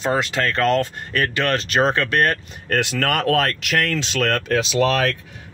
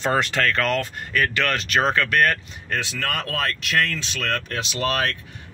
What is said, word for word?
first take off, it does jerk a bit. It's not like chain slip. It's like